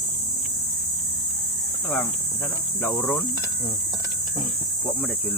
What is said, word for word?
Bang, salah, dauron. Hmm. Kok mana cuy?